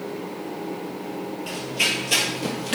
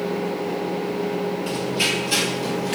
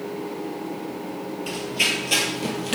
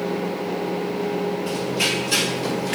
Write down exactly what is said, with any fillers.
(no speech)